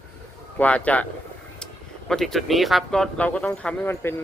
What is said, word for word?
กว่าจะมาถึงจุดนี้ครับก็เราก็ต้องทำให้มันเป็น